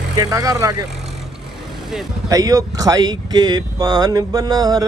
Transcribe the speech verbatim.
गेंडा घर ला के। आइयो खाई के पान बना